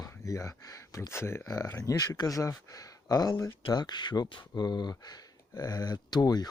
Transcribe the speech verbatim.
Я про це раніше казав, але так, щоб той,